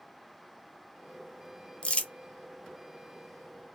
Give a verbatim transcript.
(no speech)